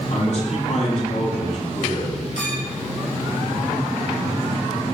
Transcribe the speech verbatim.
I must keep my intelligence clear.